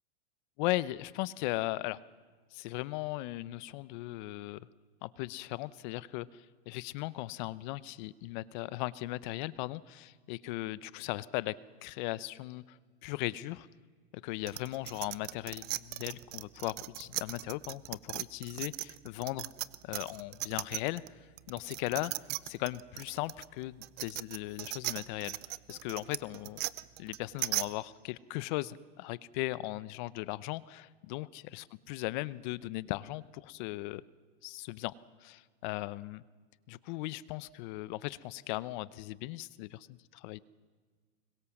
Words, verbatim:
Ouais, il y a je pense qu'il y a alors, c'est vraiment une notion de, heu, un peu différente. C'est-à-dire qu'effectivement, quand c'est un bien qui est immaté enfin, qui est matériel, pardon, et que du coup, ça reste pas de la création pure et dure, heu, qu'il y a vraiment genre un matériel qu'on va pouvoir uti un matériau pardon, qu'on va pouvoir utiliser, vendre, heu, en bien réel. Dans ces cas-là, c'est quand même plus simple que des des choses immatérielles. Parce qu'en fait, on les personnes vont avoir quelque chose à récupérer en échange de l'argent, donc elles seront plus à même de donner de l'argent pour ce ce bien. Hem, du coup, oui, je pense que en fait, je pensais carrément à des ébénistes, des personnes qui travaillent